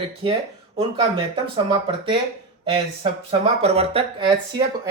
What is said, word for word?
रखी है, उनका महत्तम समाप्रत्यय समाप्रवर्तक एच सी एफ